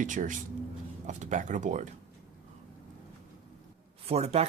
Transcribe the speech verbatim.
features of the back of the board. For the back